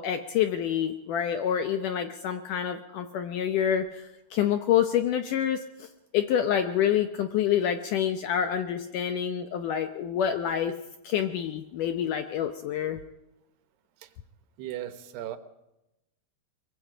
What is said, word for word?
activity, right? Or even like some kind of unfamiliar chemical signatures, it could like really completely like change our understanding of like what life can be, maybe like elsewhere. Yes, so